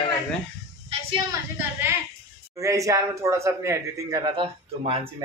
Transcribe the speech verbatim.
ऐसे हम मजे कर रहे हैं। तो गाइस यार मैं थोड़ा सा अपनी एडिटिंग कर रहा था, तो मानसी